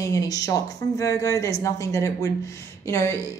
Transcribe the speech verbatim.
any shock from Virgo. There's nothing that it would, you know,